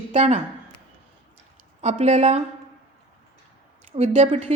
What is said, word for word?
शिकताना आपल्याला विद्यापीठ